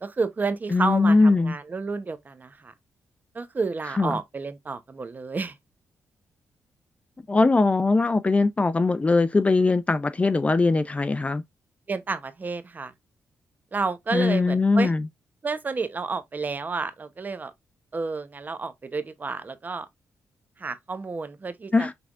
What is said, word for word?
ก็คือเพื่อนที่อืเข้ามาทำงามนรุ่นๆเดียวกันน่ะค่ะก็คือลาออกค่ะไปเรียนต่อกันหมดเลย อ๋อเหรอลาออกไปเรียนต่อกันหมดเลยคือไปเรียนต่างประเทศหรือว่าเรียนในไทยคะเรียนต่างประเทศค่ะเราก็อืเลยเหมือนเฮ้ยมเพื่อนสนิทเราออกไปแล้วอะเราก็เลยแบบเอองั้นเราออกไปด้วยดีกว่าแล้วก็หาข้อมูลเพื่อที่จะฮะ